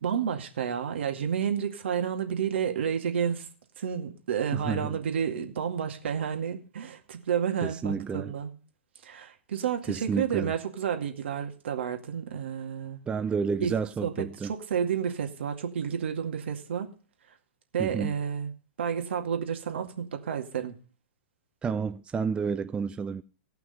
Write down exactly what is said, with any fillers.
bambaşka ya. Ya Jimi Hendrix hayranı biriyle Rage Against'in e, hayranı biri bambaşka yani tiplemeler Kesinlikle. baktığında. Güzel, teşekkür ederim Kesinlikle. ya. Çok güzel bilgiler de verdin. Ben de öyle, Ee, güzel keyifli bir sohbetti. sohbetti. Çok sevdiğim bir festival, çok ilgi duyduğum bir festival. Ve Hı hı. e, belgesel bulabilirsen at, mutlaka izlerim. Tamam, sen de öyle konuşalım.